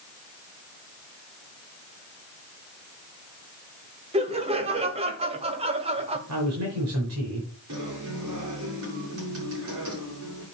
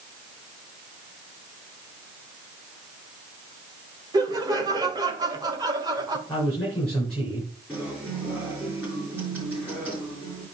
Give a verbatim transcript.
I was making some tea.